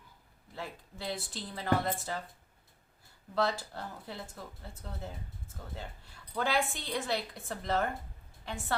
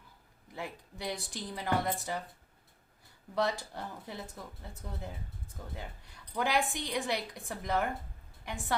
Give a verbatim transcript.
like there's steam and all that stuff. But uh, okay, let's go let's go there let's go there what I see is like it's a blur, and some